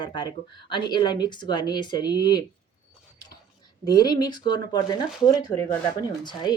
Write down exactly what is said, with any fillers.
पारेको। अनि यसलाई मिक्स गर्ने यसरी धेरै मिक्स गर्नु पर्दैन, थोरै थोरै गर्दा पनि हुन्छ है।